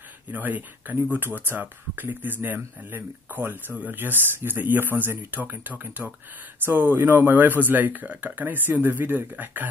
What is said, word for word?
you know, hey, can you go to WhatsApp, click this name and let me call. So I'll just use the earphones and we talk and talk and talk. So, you know, my wife was like, can I see on the video? I can't.